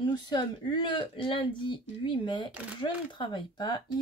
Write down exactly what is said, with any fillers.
Nous sommes le lundi huit mai, je ne travaille pas.